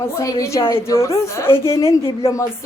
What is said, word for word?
Rica ediyoruz. Ege'nin diploması.